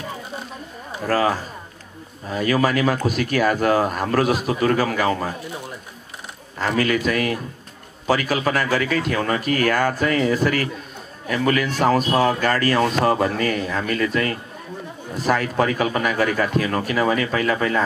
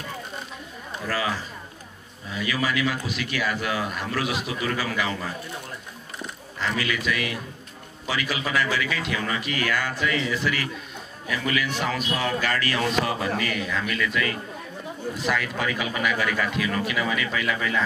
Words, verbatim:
र यो मानेमा खुसी कि आज हाम्रो जस्तो दुर्गम गाउँमा हामीले चाहिँ परिकल्पना गरेकै थियौँ न कि यहाँ चाहिँ यसरी एम्बुलेन्स आउँछ, गाडी आउँछ भन्ने हामीले चाहिँ सायद परिकल्पना गरेका थिएनौँ। किनभने पहिला पहिला